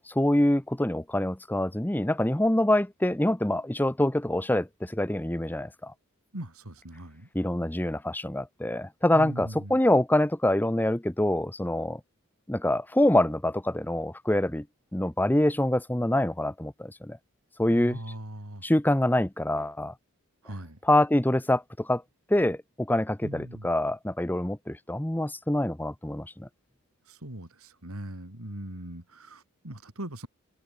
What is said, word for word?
そういうことにお金を使わずに、なんか日本の場合って、日本って、ま、一応東京とかおしゃれって世界的に有名じゃないですか。まあ、そうですね、はい。いろんな自由なファッションがあって。ただうーなんかそこん。にはお金とかいろんなやるけど、その、なんかフォーマルな場とかでの服選びのバリエーションがそんなないのかなと思ったんですよね。そういうしあ習慣がないから、あ、はい。パーティードレスアップとかってお金かけたりとうん。か、なんかいろいろ持ってる人あんま少ないのかなと思いましたね。そうですよね。うーん。まあ、例えばそ